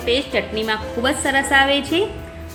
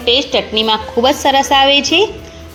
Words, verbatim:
Test ચટણીમાં ખૂબ જ સરસ આવે છે।